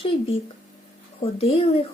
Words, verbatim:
Вік. Ходили,